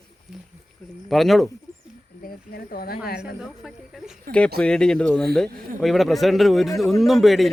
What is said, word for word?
പറഞ്ഞോളൂ. ഒക്കെ പേടിയുണ്ട് തോന്നുന്നുണ്ട്. അപ്പോൾ ഇവിടെ പ്രസിഡന്റ് ഒരു ഒന്നും പേടിയില്ല.